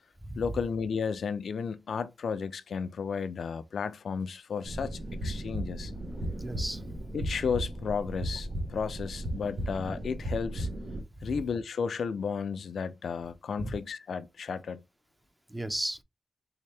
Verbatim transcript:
Local medias and even art projects can provide uh, platforms for such exchanges. Yes. It shows progress process, but uh, it helps rebuild social bonds that uh, conflicts had shattered. Yes.